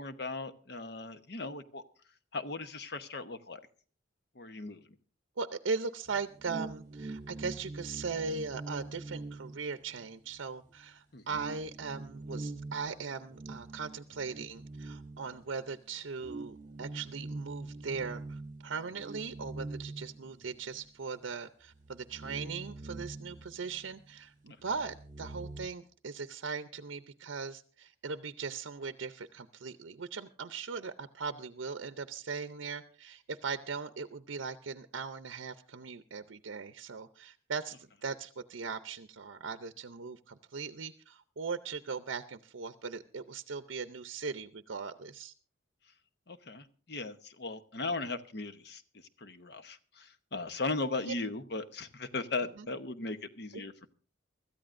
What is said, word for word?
more about, uh, you know, like, what how what does this fresh start look like? Where are you moving? Well, i it looks like, um, I guess you could say a a different career change. So Mhm. I am was I am, uh, contemplating on whether to actually move there permanently or whether to just move there just for the for the training for this new position. Okay. But the whole thing is exciting to me because it'll be just somewhere different completely, which I'm I'm sure that I probably will end up staying there. If I don't, it would be like an hour and a half commute every day. So that's th- Okay. that's what the options are, either to move completely or to go back and forth, but it, it will still be a new city regardless. Okay. Yeah, it's well, an hour and a half commute is is pretty rough. Uh, so I don't know about Yeah. you, but that that would make it easier for me.